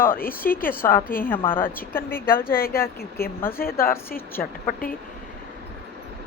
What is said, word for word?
और इसी के साथ ही हमारा चिकन भी गल जाएगा, क्योंकि मज़ेदार सी चटपटी